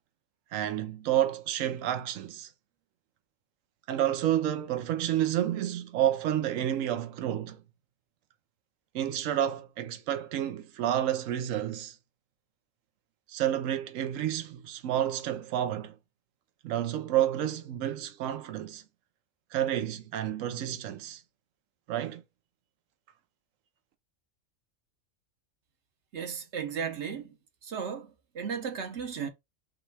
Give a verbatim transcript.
and thoughts shape actions. And also, the perfectionism is often the enemy of growth. Instead of expecting flawless results, celebrate every s- small step forward. And also, progress builds confidence, courage, and persistence. Right? Yes, exactly. So, end of the conclusion.